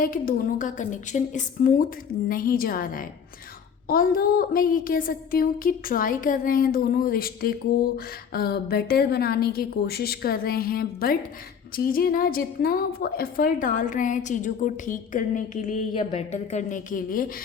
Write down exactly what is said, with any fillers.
है कि दोनों का कनेक्शन स्मूथ नहीं जा रहा है। ऑल्दो मैं ये कह सकती हूँ कि ट्राई कर रहे हैं, दोनों रिश्ते को बेटर बनाने की कोशिश कर रहे हैं, बट चीज़ें ना जितना वो एफ़र्ट डाल रहे हैं चीज़ों को ठीक करने के लिए या बेटर करने के लिए,